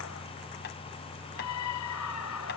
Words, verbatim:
(no speech)